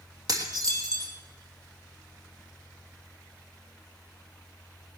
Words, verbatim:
(no speech)